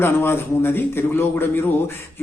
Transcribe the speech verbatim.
అనువాదం ఉన్నది, తెలుగులో కూడా మీరు